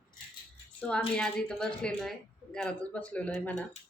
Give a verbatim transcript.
So आम्ही आज इथं बसलेलो आहे, घरातच बसलेलो आहे म्हणा.